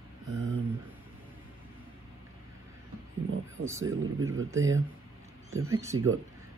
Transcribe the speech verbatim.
Um, you might be able to see a little bit of it there. They've actually got